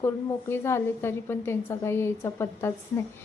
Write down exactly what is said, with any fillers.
करून मोकळी झाले तरी पण त्यांचा काही यायचा पत्ताच नाही.